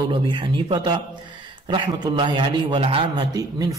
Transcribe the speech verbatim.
Abu Hanifah rahmatullahi alaihi wal ammati min